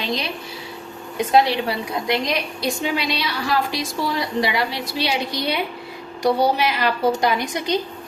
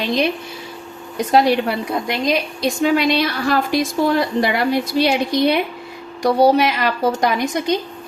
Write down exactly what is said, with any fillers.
इसका लिड बंद कर देंगे। इसमें मैंने हाफ टी स्पून दड़ा मिर्च भी ऐड की है, तो वो मैं आपको बता नहीं सकी।